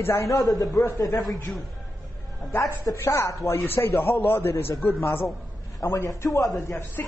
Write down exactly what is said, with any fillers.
I know that the birthday of every Jew. And that's the pshat why you say the whole order is a good mazel. And when you have two others, you have six